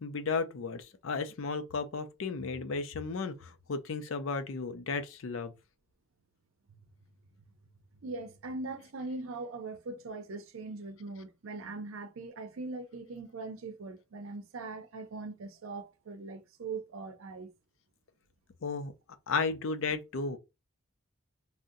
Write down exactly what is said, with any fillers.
without words. A small cup of tea made by someone who thinks about you. That's love. Yes, and that's funny how our food choices change with mood. When I'm happy, I feel like eating crunchy food. When I'm sad, I want a soft food like soup or ice. Oh, I do that too.